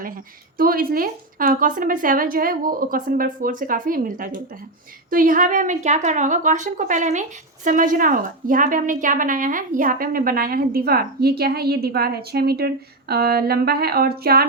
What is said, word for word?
हैं। तो इसलिए क्वेश्चन नंबर सेवन जो है वो क्वेश्चन नंबर फोर से काफ़ी मिलता जुलता है। तो यहाँ पे हमें क्या करना होगा, क्वेश्चन को पहले हमें समझना होगा। यहाँ पे हमने क्या बनाया है, यहाँ पे हमने बनाया है दीवार। ये क्या है, ये दीवार है, छः मीटर लंबा है और चार